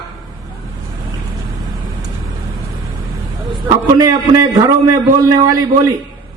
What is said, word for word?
अपने अपने घरों में बोलने वाली बोली